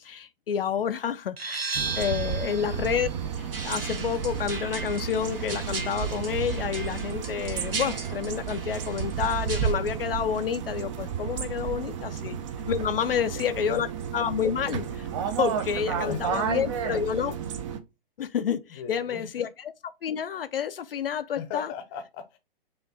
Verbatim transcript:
Y ahora, eh, en la red, hace poco canté una canción que la cantaba con ella y la gente, ¡buah!, tremenda cantidad de comentarios, que me había quedado bonita. Digo: "Pues, ¿cómo me quedó bonita?, si mi mamá me decía que yo la cantaba muy mal, Oh, porque ella cantaba bien, pero yo no". Y ella me decía: "Qué desafinada, qué desafinada tú estás".